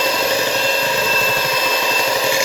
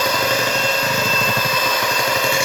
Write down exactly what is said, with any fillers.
(no speech)